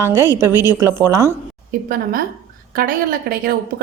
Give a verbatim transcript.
வாங்க இப்போ வீடியோக்குள்ளே போகலாம். இப்போ நம்ம கடைகளில் கிடைக்கிற உப்பு